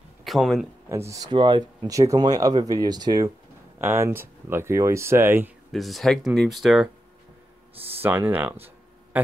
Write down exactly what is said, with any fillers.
comment and subscribe, and check out my other videos too. And like we always say, this is Hector Noobster signing out.